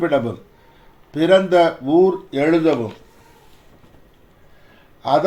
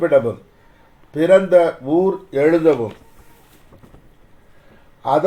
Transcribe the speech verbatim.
குறிப்பிடவும் பிறந்த ஊர் எழுதவும்.